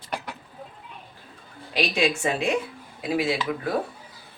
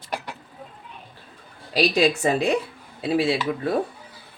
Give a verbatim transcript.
Eight eggs అండి, ఎనిమిది గుడ్లు.